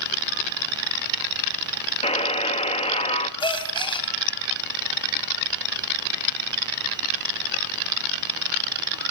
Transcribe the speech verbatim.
(no speech)